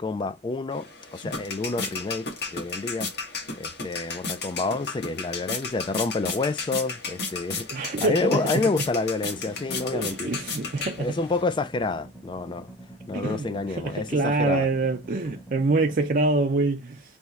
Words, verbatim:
Kombat uno, o sea, el uno remake de hoy en día, este, Mortal Kombat once, que es la violencia, te rompe los huesos, este, a, mí me, a mí me gusta la violencia, sí, no voy a mentir, es un poco exagerada, no, no, no, no nos engañemos, es claro, exagerada. Es, es muy exagerado, muy,